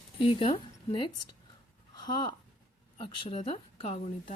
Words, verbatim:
ಈಗ ನೆಕ್ಸ್ಟ್ ಹ ಅಕ್ಷರದ ಕಾಗುಣಿತ.